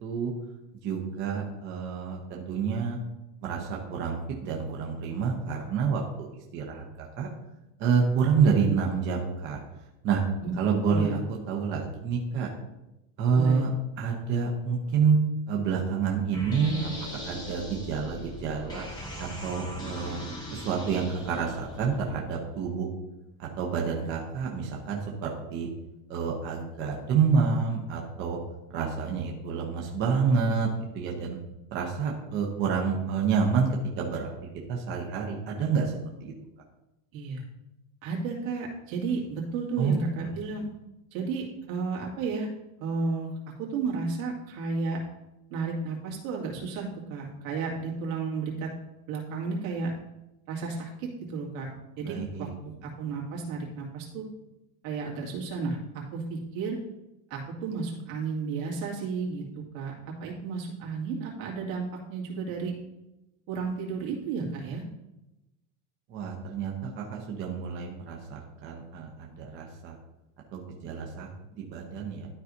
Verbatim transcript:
itu juga, eee, tentunya merasa kurang fit dan kurang prima karena waktu istirahat Kakak, eee, kurang dari enam jam, Kak. Nah, kalau Mmm, boleh iya, aku tahu lagi nih, Kak, boleh. eee, ada mungkin, eee, belakangan ini apakah ada gejala-gejala atau, eee, sesuatu yang Kakak rasakan terhadap tubuh atau badan Kakak misalkan seperti, eee, agak demam atau rasanya itu lemes banget gitu ya dan terasa, eee, kurang, eee, nyaman ketika beraktivitas sehari-hari, ada nggak seperti itu, Kak? Iya, ada Kak. Jadi betul tuh yang Kakak Oh, bilang. Jadi, eee, apa ya, eee, aku tuh ngerasa kayak narik napas tuh agak susah tuh Kak, kayak di tulang belikat belakang ini kayak rasa sakit gitu loh Kak. Jadi baik. waktu aku napas, narik napas tuh kayak agak susah. Nah, aku pikir aku tuh masuk angin biasa sih gitu Kak. Apa itu masuk angin, apa ada dampaknya juga dari kurang tidur itu ya Kak ya? Wah, ternyata Kakak sudah mulai merasakan, eee, ada rasa atau gejala sakit di badan ya?